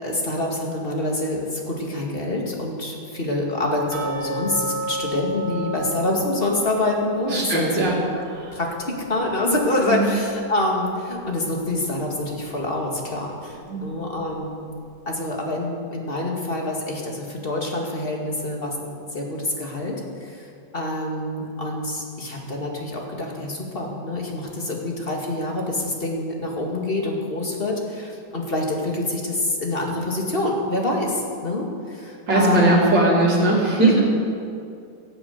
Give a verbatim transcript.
Start-ups haben normalerweise so gut wie kein Geld und viele arbeiten sogar umsonst. Es gibt Studenten, die bei Start-ups umsonst arbeiten, ne? Das sind Stimmt, ja. so Praktika, ne, sozusagen. Ähm, und das nutzen die Start-ups natürlich voll aus, klar, ne? Ähm, also, aber in in meinem Fall war's echt, also für Deutschland-Verhältnisse war's 'n sehr gutes Gehalt. Ähm, und ich habe dann natürlich auch gedacht: „Ja super, ne, ich mache das irgendwie drei, vier Jahre, bis das Ding nach oben geht und groß wird und vielleicht entwickelt sich das in 'ne andere Position, wer weiß“, ne? Weiß man ja Ähm vorher nicht, ne?